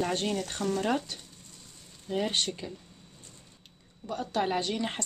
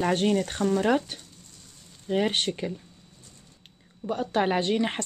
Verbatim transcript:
العجينة تخمرت غير شكل، وبقطع العجينة حسب